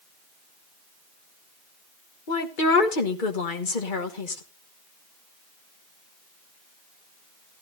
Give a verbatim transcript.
Why, there aren't any good lines, said Harold hastily.